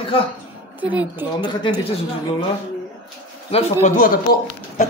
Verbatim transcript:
Ka. Tiri tiri. Kami katian dito susulo la. Lan sa padua ta po.